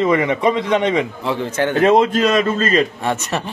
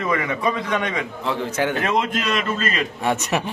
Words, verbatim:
কবে জানাবেন? ওকে, ছেড়ে দেন। ডুপ্লিকেট। আচ্ছা।